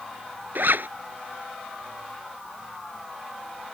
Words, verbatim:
(no speech)